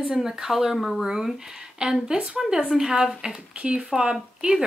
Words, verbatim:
is in the color maroon, and this one doesn't have a key fob either.